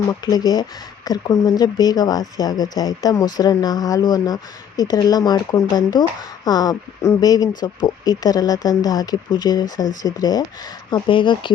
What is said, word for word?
ಮಕ್ಕಳಿಗೆ ಕರ್ಕೊಂಡು ಬಂದರೆ ಬೇಗ ವಾಸಿ ಆಗುತ್ತೆ ಆಯಿತಾ. ಮೊಸರನ್ನ, ಹಾಲು ಅನ್ನ ಈ ಥರ ಎಲ್ಲ ಮಾಡ್ಕೊಂಡು ಬಂದು ಬೇವಿನ ಸೊಪ್ಪು ಈ ಥರ ಎಲ್ಲ ತಂದು ಹಾಕಿ ಪೂಜೆ ಸಲ್ಲಿಸಿದ್ರೆ ಬೇಗ ಕ್ಯೂ